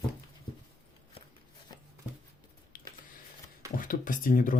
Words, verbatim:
Ох, тут постійні дрони.